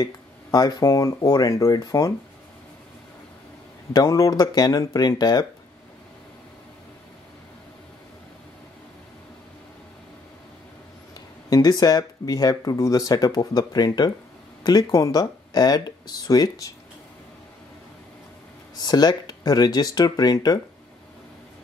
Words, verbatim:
iPhone or Android phone. Download the Canon Print app. In this app, we have to do the setup of the printer. Click on the Add switch. Select Register Printer.